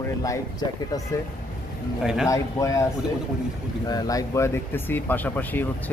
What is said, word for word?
life jacket আছে, life বয় আছে, life বয় দেখতেছি, পাশাপাশি হচ্ছে